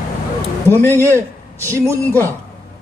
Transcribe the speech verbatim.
범행의 지문과